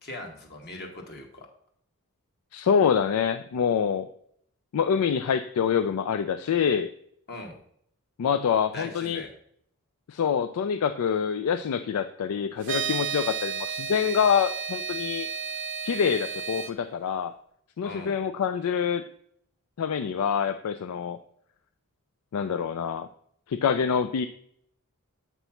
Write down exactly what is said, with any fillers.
ケアンズの魅力というか。そうだね。もう、まあ、海に入って泳ぐもありだし、うん。まあ、あとは本当に、大自然。そう、とにかくヤシの木だったり、風が気持ちよかったり、もう自然が本当に綺麗だし豊富だから、その自然をうん。感じるためには、やっぱりその、なんだろうな、日陰のビ